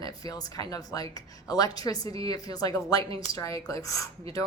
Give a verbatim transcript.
It feels kind of like electricity. It feels like a lightning strike. Like you don't